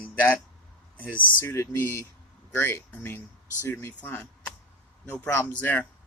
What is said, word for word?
that has suited me great. I mean, suited me fine. No problems there.